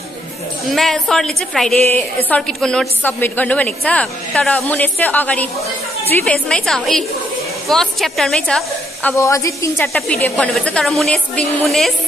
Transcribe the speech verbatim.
म्या सरले चाहिँ फ्राइडे सर्किटको नोट्स सबमिट गर्नु भनेको छ तर मुनेस चाहिँ अगाडि थ्री फेजमै छ ए फर्स्ट च्याप्टरमै छ अब अझै तीन चारटा पिडिएफ गर्नुपर्छ तर मुनेस बिङ मुनेस